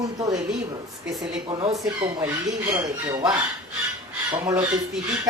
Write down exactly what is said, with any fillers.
conjunto de libros que se le conoce como el libro de Jehová, como lo testifica